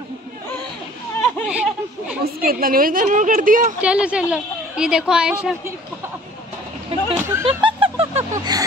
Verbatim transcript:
उसके इतना न्यूज़ कर दिया। चलो चलो ये देखो आयशा